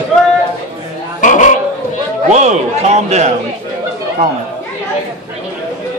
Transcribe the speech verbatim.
Whoa, calm down. Calm down.